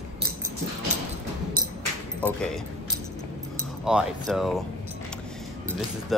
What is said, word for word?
Okay. Alright, so this is the